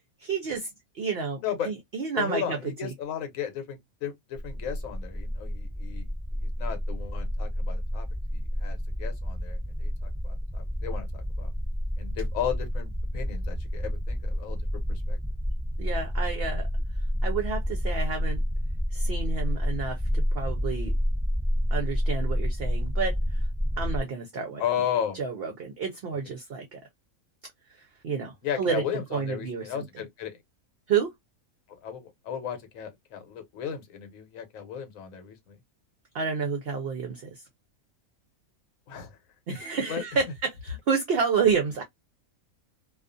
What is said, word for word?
He just, you know, No, but he, he's but not my hold on, cup he of gets tea. a lot of get different diff different guests on there, you know, he he he's not the one talking about the topics, he has the guests on there, and they talk about the topics they wanna talk about, and diff all different opinions that you could ever think of, all different perspectives. Yeah, I uh, I would have to say I haven't seen him enough to probably understand what you're saying, but I'm not gonna start with Oh, Joe Rogan. It's more just like a, you know, yeah, Cat political Williams on point there of view or recently, that was a something. good good Who? I would I would watch a Cat Cat Li Williams interview, he had Cat Williams on there recently. I don't know who Cal Williams is. What? Who's Cal Williams?